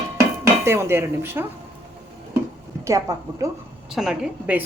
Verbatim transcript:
ಮತ್ತೆ ಒಂದೆರಡು ನಿಮಿಷ ಕ್ಯಾಪ್ ಹಾಕ್ಬಿಟ್ಟು ಚೆನ್ನಾಗಿ ಬೇಯಿಸಿ